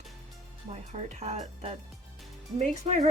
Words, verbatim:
my heart hat that makes my heart